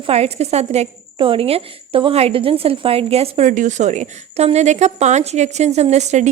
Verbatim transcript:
Sulphides के साथ react हो रही हैं तो वो हाइड्रोजन सल्फाइड गैस प्रोड्यूस हो रही है। तो हमने देखा पांच रिएक्शंस हमने स्टडी